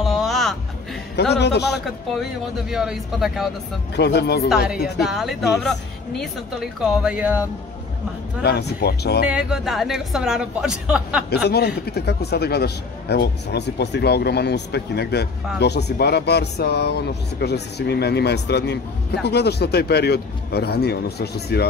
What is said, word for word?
Dobro, gledaš... to malo kad povijem, onda mi ono ispada kao da sam starija, da, ali dobro, nisam toliko ovaj... matora. Rano si počela. Nego, da, nego sam rano počela. Ja sad moram te pitam kako sada gledaš, evo, stvarno si postigla ogroman uspeh i negde došla si bara-bar sa, ono što se kaže, sa svim imenima estradnim. Kako gledaš na taj period ranije, ono sve što si